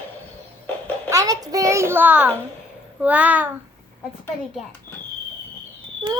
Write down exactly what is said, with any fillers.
And it's very long. Wow. Let's put it again.